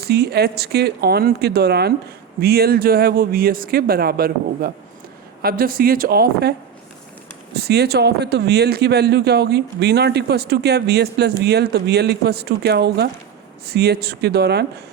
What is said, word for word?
C H के on के दौरान वी एल जो है वो वी एस के बराबर होगा। अब जब सी एच ऑफ है, सी एच ऑफ है तो वी एल की वैल्यू क्या होगी, वी नॉट इक्वल्स टू क्या है V S plus V L, तो वी एल इक्वल्स टू क्या होगा सी एच के दौरान